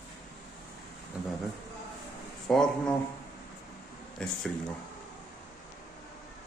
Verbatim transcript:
vedete, forno e frigo.